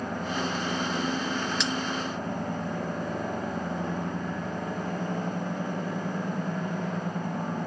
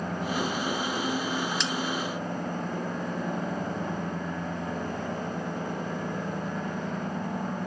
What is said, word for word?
(no speech)